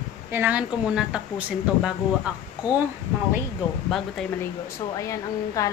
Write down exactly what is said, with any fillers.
kailangan ko muna tapusin to bago ako maligo. Bago tayo maligo. So, ayan ang